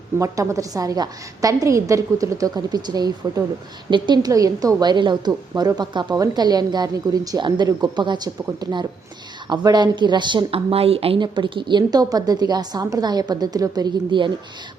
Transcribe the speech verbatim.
మొట్టమొదటిసారిగా తండ్రి ఇద్దరి కూతురులతో కనిపించిన ఈ ఫోటోలు నెట్టింట్లో ఎంతో వైరల్ అవుతూ మరోపక్క పవన్ కళ్యాణ్ గారిని గురించి అందరూ గొప్పగా చెప్పుకుంటున్నారు. అవ్వడానికి రష్యన్ అమ్మాయి అయినప్పటికీ ఎంతో పద్ధతిగా సాంప్రదాయ పద్ధతిలో పెరిగింది అని